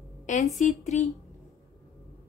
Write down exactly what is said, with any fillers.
N C three.